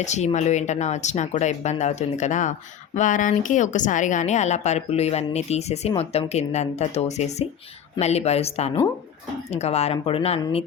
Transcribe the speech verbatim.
చీమలు ఏంటన్నా వచ్చినా కూడా ఇబ్బంది అవుతుంది కదా. వారానికి ఒకసారి కానీ అలా పరుపులు ఇవన్నీ తీసేసి మొత్తం కిందంతా తోసేసి మళ్ళీ పరుస్తాను. ఇంకా వారం పొడున అన్నీ